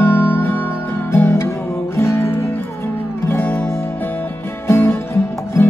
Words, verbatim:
(no speech)